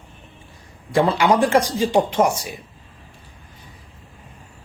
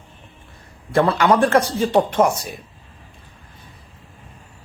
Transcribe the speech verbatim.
যেমন আমাদের কাছে যে তথ্য আছে